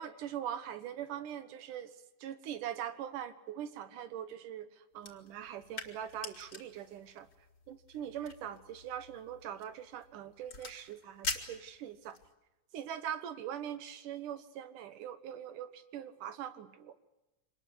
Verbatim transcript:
就是往海鲜这方面，就是就是自己在家做饭不会想太多，就是呃买海鲜回到家里处理这件事儿。听你这么讲，其实要是能够找到这上呃这些食材，还是可以试一下。自己在家做比外面吃又鲜美又又又又又划算很多。